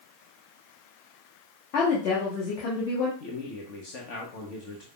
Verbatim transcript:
How the devil does he come to be one? He immediately set out on his return.